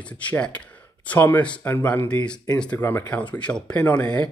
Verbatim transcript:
to check Thomas and Randy's Instagram accounts, which I'll pin on here.